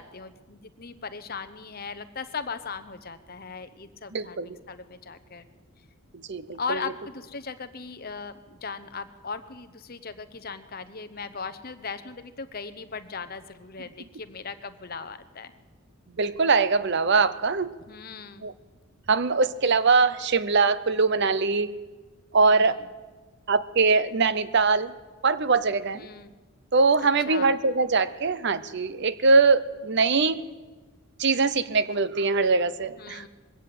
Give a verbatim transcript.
जाती हूँ, जितनी परेशानी है लगता है सब आसान हो जाता है इन सब धार्मिक बिल्कुल। स्थलों में जाकर। जी, और बिल्कुल, ये आप तो कोई दूसरी जगह भी अ, जान आप और कोई दूसरी जगह की जानकारी है? मैं वॉष्णो वैष्णो देवी तो गई नहीं बट जाना ज़रूर है, देखिए मेरा कब बुलावा आता है। बिल्कुल आएगा बुलावा आपका। हुँ। हम उसके अलावा शिमला, कुल्लू मनाली और आपके नैनीताल और भी बहुत जगह गए हैं। हुँ। तो हमें भी हर अच्छा। जगह जाके हाँ जी, एक नई चीज़ें सीखने को मिलती हैं हर जगह से। हुँ।